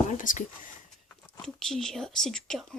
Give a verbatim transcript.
mal parce que Toki c'est du quarante.